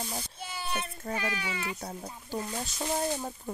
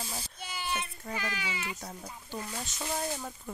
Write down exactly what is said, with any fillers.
আমার সাবস্ক্রাইবার বন্ধু তোমরা তোমরা সবাই আমার